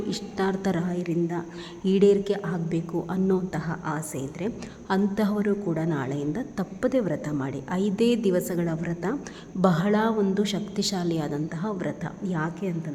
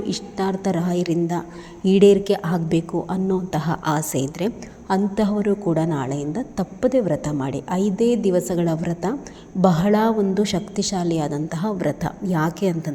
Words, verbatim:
ಇಷ್ಟಾರ್ಥರಾಯರಿಂದ ಈಡೇರಿಕೆ ಆಗಬೇಕು ಅನ್ನೋಂತಹ ಆಸೆ ಇದ್ದರೆ ಅಂತಹವರು ಕೂಡ ನಾಳೆಯಿಂದ ತಪ್ಪದೆ ವ್ರತ ಮಾಡಿ. ಐದೇ ದಿವಸಗಳ ವ್ರತ ಬಹಳ ಒಂದು ಶಕ್ತಿಶಾಲಿಯಾದಂತಹ ವ್ರತ. ಯಾಕೆ ಅಂತಂದರೆ